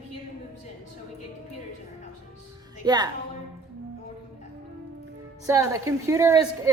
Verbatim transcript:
Computer moves in, so we get computers in our houses. They get yeah. smaller, more compact. So the computer is.